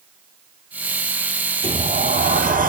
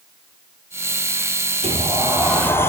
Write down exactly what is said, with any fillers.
(no speech)